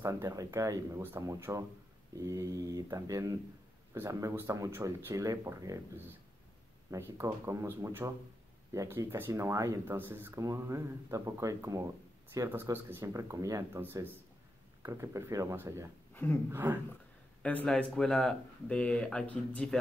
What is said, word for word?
bastante rica y me gusta mucho. Y también pues a mí me gusta mucho el chile porque pues México comemos mucho y aquí casi no hay, entonces es como eh, tampoco hay como ciertas cosas que siempre comía, entonces creo que prefiero más allá. Es la escuela de aquí diferente.